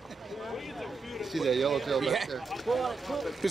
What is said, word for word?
See that yellowtail back there?